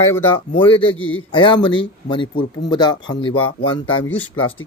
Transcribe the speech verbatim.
ꯍꯥꯏꯕꯗ ꯃꯣꯔꯦꯗꯒꯤ ꯑꯌꯥꯝꯕꯅꯤ ꯃꯅꯤꯄꯨꯔ ꯄꯨꯝꯕꯗ ꯐꯪꯂꯤꯕ ꯋꯥꯟ ꯇꯥꯏꯝ ꯌꯨꯁ ꯄ꯭ꯂꯥꯁꯇꯤꯛ